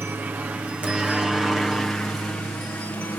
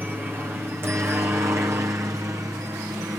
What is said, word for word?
(no speech)